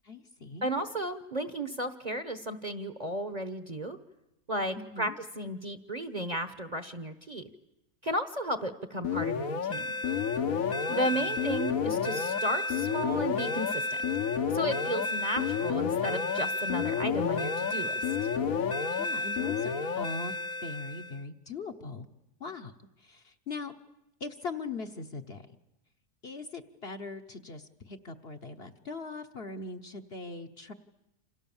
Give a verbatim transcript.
I see. And also linking self care to something you already do, like Hmm. practicing deep breathing after brushing your teeth, can also help it become part of your routine. The main thing is to start small and be consistent, so it feels natural instead of just another item on your to do list. Yeah, and those are all very, very doable. Wow. Now, if someone misses a day, is it better to just pick up where they left off? Or, I mean, should they try